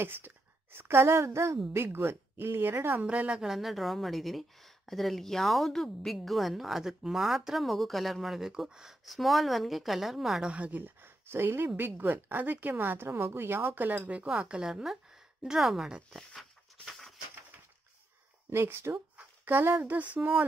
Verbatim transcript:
Next colour the big one. ಇಲ್ಲಿ ಎರಡು ಅಂಬ್ರೆಲಾಗಳನ್ನು draw ಮಾಡಿದ್ದೀನಿ. ಅದರಲ್ಲಿ ಯಾವುದು ಬಿಗ್ ಒನ್ನು ಅದಕ್ಕೆ ಮಾತ್ರ ಮಗು ಕಲರ್ ಮಾಡಬೇಕು, ಸ್ಮಾಲ್ ಒನ್ಗೆ ಕಲರ್ ಮಾಡೋ ಹಾಗಿಲ್ಲ. ಸೊ ಇಲ್ಲಿ ಬಿಗ್ ಒನ್, ಅದಕ್ಕೆ ಮಾತ್ರ ಮಗು ಯಾವ ಕಲರ್ ಬೇಕೋ ಆ ಕಲರ್ನ ಡ್ರಾ ಮಾಡುತ್ತೆ. Next colour the small